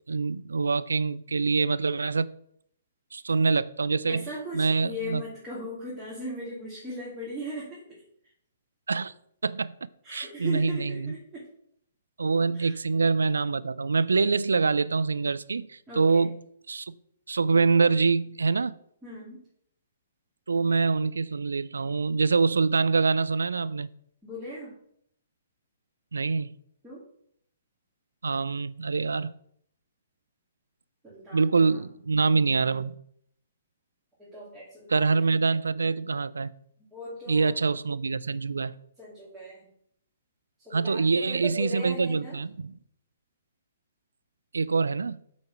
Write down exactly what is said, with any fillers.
Walking के लिए मतलब ऐसा सुनने लगता हूँ जैसे ऐसा कुछ ये मैं मत कहो खुदा से मेरी मुश्किलें बड़ी है। नहीं नहीं नहीं, वो एक सिंगर मैं नाम बताता हूँ, मैं प्लेलिस्ट लगा लेता हूँ सिंगर्स की। तो ओके। सु, सुखविंदर जी है ना, हम्म। तो मैं उनके सुन लेता हूँ। जैसे वो सुल्तान का गाना सुना है ना आपने? बोले नहीं। तो आम, अरे यार, सुल्तान बिल्कुल का नाम ही नहीं आ रहा। अभी तो अपडेट कर सुल्तान हर का मैदान फतेह तो कहाँ का है? वो तो ये अच्छा उस मूवी का संजू का है। संजू का है। हाँ तो सुल्तान ये ये तो इसी से बुलेया मिलता है जुलता ना। है। एक और है ना,